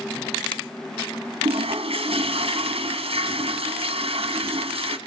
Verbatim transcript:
(no speech)